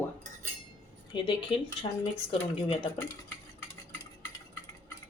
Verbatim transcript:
हे देखील छान मिक्स करून घेऊयात आपण.